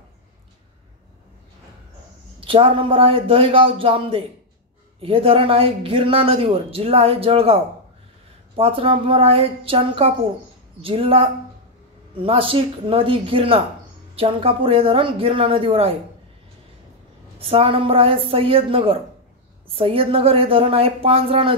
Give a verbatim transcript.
चार नंबर आहे दहेगाव जामदे, हे धरण आहे गिरणा नदीवर, जिल्हा आहे जळगाव. पाच नंबर आहे चनकापूर, जिल्हा नाशिक, नदी गिरणा. चनकापूर हे धरण गिरणा नदीवर आहे. सहा नंबर आहे सय्यदनगर, सय्यदनगर हे धरण आहे पांझरा नदी